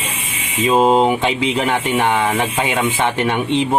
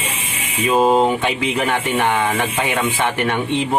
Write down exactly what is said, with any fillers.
yung kaibigan natin na nagpahiram sa atin ng ibon